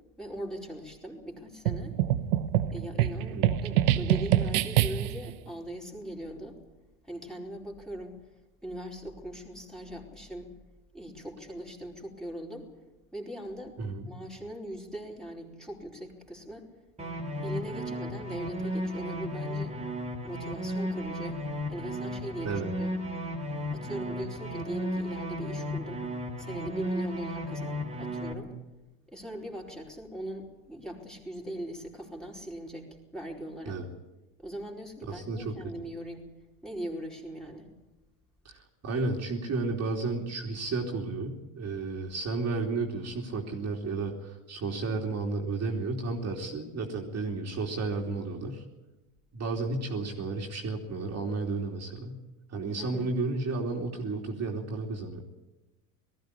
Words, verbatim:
Ve orada çalıştım birkaç sene. E ya inan orada ödediğim verdiği görünce ağlayasım geliyordu. Hani kendime bakıyorum, üniversite okumuşum, staj yapmışım, e, çok çalıştım, çok yoruldum. Ve bir anda maaşının yüzde yani çok yüksek bir kısmı eline geçemeden devlete geçiyor. Ve bu bence motivasyon kırıcı. Hani insan şey diye düşünüyor. Atıyorum diyorsun ki diyelim ki ileride bir iş kurdum. Senede bir milyon dolar kazandım atıyorum. E sonra bir bakacaksın onun yaklaşık yüzde ellisi kafadan silinecek vergi olarak. Evet. O zaman diyorsun ki ben niye kendimi yorayım? Ne diye uğraşayım yani? Aynen, çünkü hani bazen şu hissiyat oluyor. Ee, sen vergini ödüyorsun, fakirler ya da sosyal yardım alanlar ödemiyor. Tam tersi, zaten dediğim gibi sosyal yardım alıyorlar. Bazen hiç çalışmıyorlar, hiçbir şey yapmıyorlar. Almanya'da öyle mesela. Hani Hı insan hı. bunu görünce adam oturuyor, oturduğu yerden para kazanıyor.